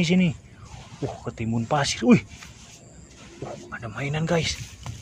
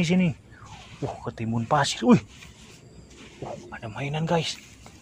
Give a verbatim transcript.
Di sini. Uh, ketimbun pasir. Wih. Uh, ada mainan guys.